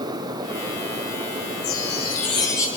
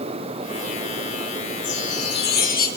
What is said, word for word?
(no speech)